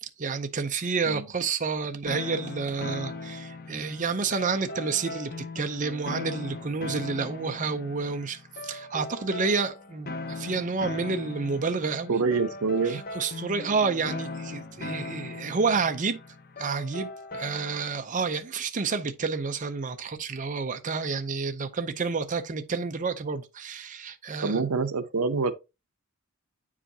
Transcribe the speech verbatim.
يعني كان في إمم. قصة اللي هي ال آآ يعني مثلًا عن التماثيل اللي بتتكلم وعن الكنوز اللي لاقوها و ومش أعتقد اللي هي م فيها نوع من المبالغة أوي. أسطورية شوية. أسطورية آه، يعني آآ هو أعاجيب، أعاجيب آآ آه، يعني ما فيش تمثال بيتكلم مثلًا ما أعتقدش اللي هو وقتها يعني لو كان بيتكلم وقتها كان يتكلم دلوقتي برضه. طب آآ ممكن أسأل سؤال هو